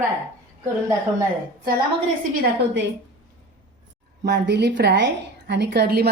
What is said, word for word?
करून दाखवणार आहे. चला मग रेसिपी दाखवते. मांदेली फ्राय आणि कर्ली